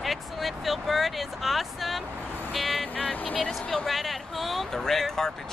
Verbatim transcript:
Excellent. Phil Bird is awesome, and um, he made us feel right at home. The red We're, carpet